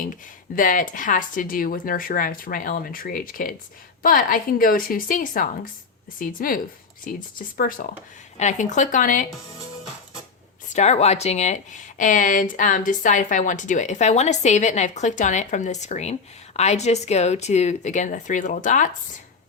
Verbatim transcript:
that has to do with nursery rhymes for my elementary age kids. But I can go to Sing Songs, The Seeds Move, Seeds Dispersal, and I can click on it, start watching it, and um, decide if I want to do it. If I want to save it and I've clicked on it from this screen, I just go to, again, the three little dots,